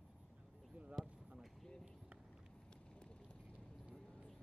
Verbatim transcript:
रात खाना